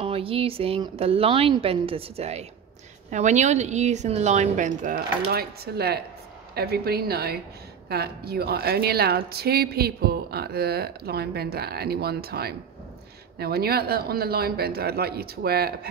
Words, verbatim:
are using the line bender today. Now when you're using the line bender, I like to let everybody know that you are only allowed two people at the line bender at any one time. Now when you're at the, on the line bender, I'd like you to wear a pair